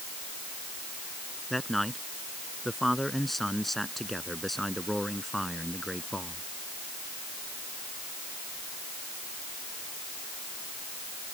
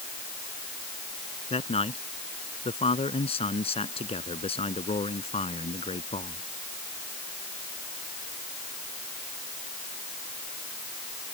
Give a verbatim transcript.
That night, the father and son sat together beside the roaring fire in the great ball.